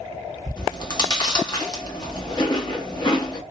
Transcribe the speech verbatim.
(no speech)